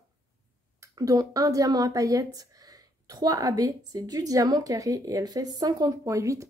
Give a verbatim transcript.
dont un diamant à paillettes, trois A B, c'est du diamant carré et elle fait cinquante virgule huit